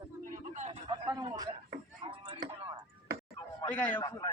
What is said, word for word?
ठीक है